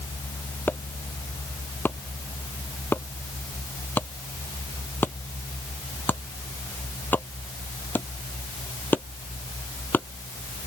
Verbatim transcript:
(no speech)